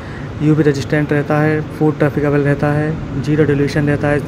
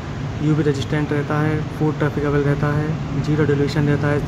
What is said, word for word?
UV resistant रहता है, food ट्रैफिकेबल रहता है, जीरो डिल्यूशन रहता है,